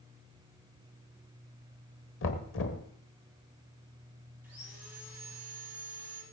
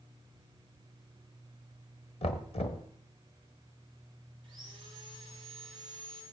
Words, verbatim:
(no speech)